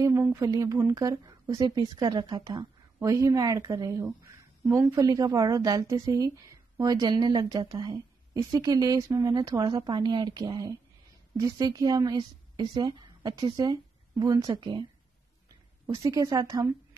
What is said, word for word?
मूंगफली भूनकर उसे पीस कर रखा था वही मैं ऐड कर रही हूँ। मूंगफली का पाउडर डालते से ही वह जलने लग जाता है, इसी के लिए इसमें मैंने थोड़ा सा पानी ऐड किया है जिससे कि हम इस इसे अच्छे से भून सके। उसी के साथ हम